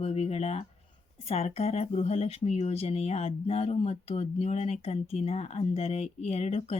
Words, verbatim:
ಫಲಾನುಭವಿಗಳ ಸರ್ಕಾರ ಗೃಹಲಕ್ಷ್ಮಿ ಯೋಜನೆಯ ಹದಿನಾರು ಮತ್ತು ಹದಿನೇಳನೇ ಕಂತಿನ ಅಂದರೆ ಎರಡು